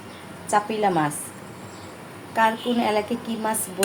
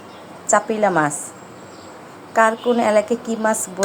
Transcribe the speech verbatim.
চাপিলা মাছ। কার কোন এলাকায় কি মাছ